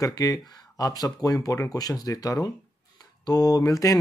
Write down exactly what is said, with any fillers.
करके आप सबको इम्पोर्टेंट क्वेश्चंस देता रहूं। तो मिलते हैं